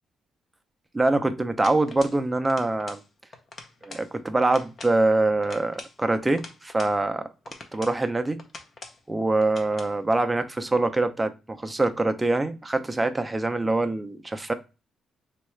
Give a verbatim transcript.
لا، انا كنت متعود برضو ان انا كنت بلعب آه، كاراتيه، فكنت بروح النادي وبلعب هناك في صالة كده بتاعت مخصصة للكاراتيه. يعني أخدت ساعتها الحزام اللي هو الشفاف.